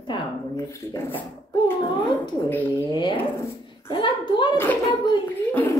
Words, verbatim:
Calma, minha filha, calma. Pronto, é. Ela adora pegar banhinho.